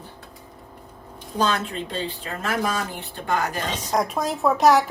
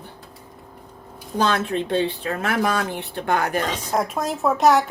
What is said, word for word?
laundry booster. My mom used to buy this. A twenty-four pack